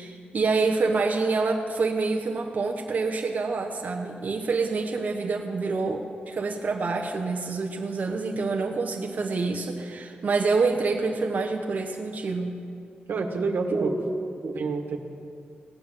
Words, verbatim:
E aí a enfermagem, ela foi meio que uma ponte pra eu chegar lá, sabe? E infelizmente a minha vida virou de cabeça pra baixo nesses últimos anos, então eu não consegui fazer isso, mas eu entrei pra enfermagem por esse motivo. Cara, que legal, tipo, tem, tem